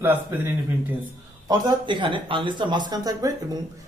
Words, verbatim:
plus present indefinite tense, অর্থাৎ এখানে আনলেসটা মাঝখানে থাকবে এবং